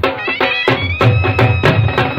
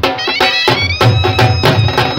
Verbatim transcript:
(no speech)